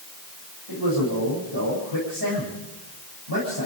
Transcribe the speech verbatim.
It was a low, dull, quick sound, much